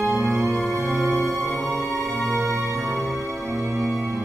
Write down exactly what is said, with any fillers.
(no speech)